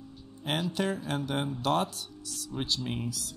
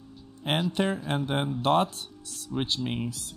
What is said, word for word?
enter and then dot, which means